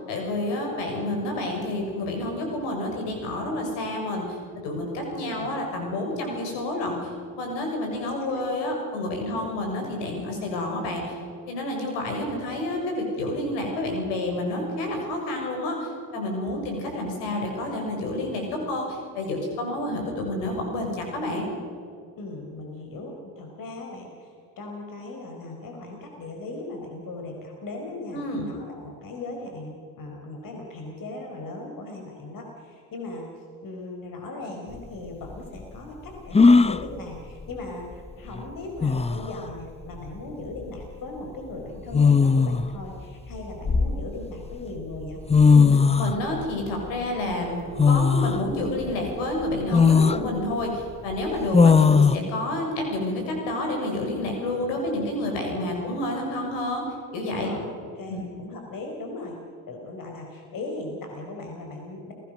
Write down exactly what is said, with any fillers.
Tại vì á, bạn mình á bạn, thì người bạn thân nhất của mình á thì đang ở rất là xa mình, tụi mình cách nhau á là tầm bốn trăm cây số lận. Mình á thì mình đang ở quê á, còn người bạn thân mình á thì đang ở Sài Gòn á bạn. Thì nó là như vậy á, mình thấy á, cái việc giữ liên lạc với bạn bè mình nó khá là khó khăn luôn á. Và mình muốn tìm cách làm sao để có thể mà giữ liên lạc tốt hơn và giữ cho mối quan hệ của tụi mình nó vẫn bền chặt á bạn. Ừm, mình hiểu. Thật ra á bạn, trong cái, gọi là, cái khoảng cách địa lý mà bạn vừa đề cập đến á nha, thì nó Ừm, là một cái giới hạn, ờ, một cái mặt hạn chế rất là lớn của hai bạn đó. Nhưng mà, ừm, rõ ràng á thì vẫn sẽ có cái cách để bạn giữ liên lạc, nhưng mà hổng biết là bây giờ nè, là bạn muốn giữ liên lạc với một cái người bạn thân duy nhất của bạn thôi, hay là bạn muốn giữ liên lạc với nhiều người vậy? mình á thì thật ra là có mình muốn giữ liên lạc với người bạn thân duy nhất của mình thôi. Và nếu mà được á thì mình sẽ có áp dụng những cái cách đó để mà giữ liên lạc luôn đối với những cái người bạn mà cũng hơi thân thân hơn, kiểu vậy. Ờ, ô Ừm. cũng hợp lý, đúng rồi. Được, gọi là, ý hiện tại của bạn là bạn